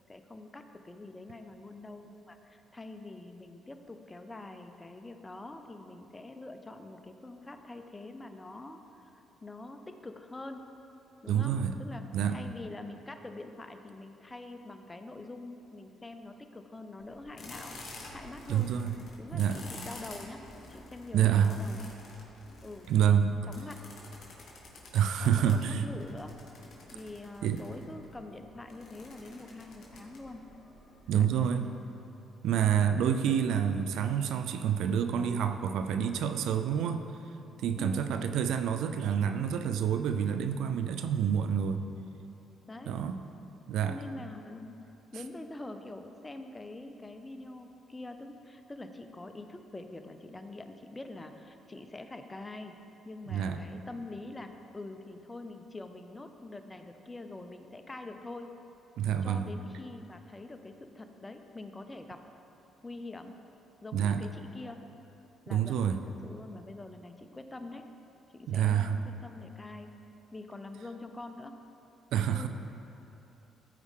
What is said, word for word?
sẽ không cắt được cái gì đấy ngay mà luôn đâu, nhưng mà thay vì mình tiếp tục kéo dài cái việc đó thì mình sẽ lựa chọn một cái phương pháp thay thế mà nó nó tích cực hơn, đúng, đúng không? Rồi. Tức là dạ. thay vì là mình cắt được điện thoại thì mình thay bằng cái nội dung mình xem nó tích cực hơn, nó đỡ hại não, hại mắt hơn. Đúng rồi. Đúng là dạ. chị đau đầu nhá, chị xem nhiều dạ. đau đầu. Ừ. Vâng. Chóng mặt. Không ngủ nữa. Vì uh, tối cứ cầm điện thoại như thế là đến một hai giờ sáng luôn. Đúng rồi. Mà đôi khi là sáng hôm sau chị còn phải đưa con đi học hoặc là phải đi chợ sớm, đúng không? Thì cảm giác là cái thời gian nó rất là ngắn, nó rất là rối, bởi vì là đêm qua mình đã chọn ngủ muộn rồi. Đấy. Đó. Dạ. Nên là đến bây giờ kiểu xem cái cái video kia, tức tức là chị có ý thức về việc là chị đang nghiện, chị biết là chị sẽ phải cai, nhưng mà dạ. cái tâm lý là ừ thì thôi mình chiều mình nốt đợt này đợt kia rồi mình sẽ cai được thôi. Dạ, cho vâng. đến khi mà thấy được cái sự thật đấy, mình có thể gặp nguy hiểm giống dạ. như cái chị kia. Là đúng rồi. Thực sự luôn, mà bây giờ lần này chị quyết tâm đấy, chị sẽ dạ. quyết tâm để cai vì còn làm gương cho con nữa.